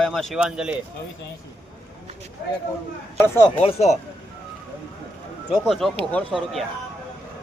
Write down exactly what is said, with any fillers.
એમાં શિવાંજલિ સોળસો સોળસો ચોખ્ખું ચોખ્ખું સોળસો રૂપિયા